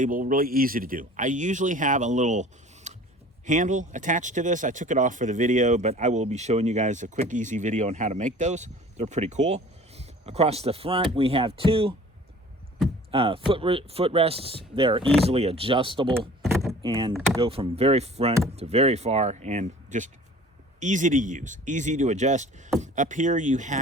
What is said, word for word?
Really easy to do. I usually have a little handle attached to this. I took it off for the video, but I will be showing you guys a quick, easy video on how to make those. They're pretty cool. Across the front, we have two uh, foot footrests. They're easily adjustable and go from very front to very far, and just easy to use, easy to adjust. Up here, you have